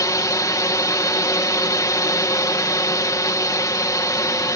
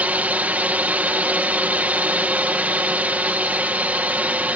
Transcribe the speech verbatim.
(no speech)